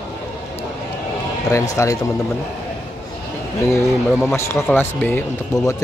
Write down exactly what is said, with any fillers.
Keren sekali teman-teman. Ini belum masuk ke kelas B untuk bobotnya